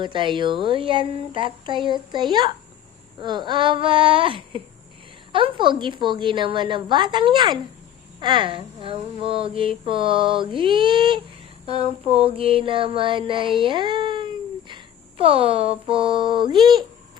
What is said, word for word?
Tayo-yan, tatayo-tayo. Oh, aba. Ang pogi-pogi naman ng batang yan. Ah, ang pogi-pogi. Ang pogi naman na yan. Po-pogi.